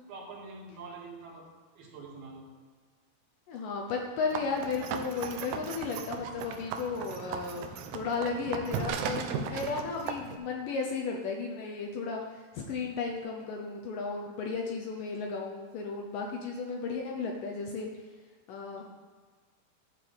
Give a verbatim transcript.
Proper मुझे knowledge इतना मत स्टोरी सुना दो। हाँ पर पर यार मेरे को वही मेरे को तो नहीं लगता, मतलब अभी तो थोड़ा अलग ही है मेरा मेरा ना अभी मन भी ऐसे ही करता है कि मैं ये थोड़ा स्क्रीन टाइम कम करूँ, थोड़ा और बढ़िया चीज़ों में लगाऊँ, फिर और बाकी चीज़ों में बढ़िया नहीं लगता है। जैसे